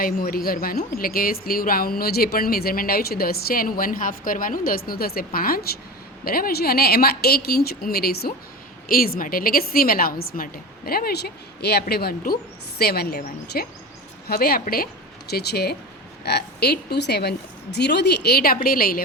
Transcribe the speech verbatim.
મોરી કરવાનું, એટલે કે સ્લીવ રાઉન્ડનો જે પણ મેઝરમેન્ટ આવ્યું છે દસ છે એનું વન હાફ કરવાનું, દસનું થશે પાંચ, બરાબર છે. અને એમાં એક ઇંચ ઉમેરીશું એઝ માટે, એટલે કે સીમ એલાઉન્સ માટે, બરાબર છે. એ આપણે વન ટુ સેવન લેવાનું છે. હવે આપણે જે છે એટ ટુ સેવન ઝીરોથી એટ આપણે લઈ લેવાનું.